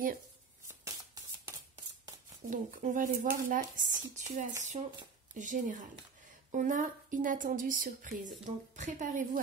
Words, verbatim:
Et donc, on va aller voir la situation générale. On a inattendu surprise. Donc, préparez-vous à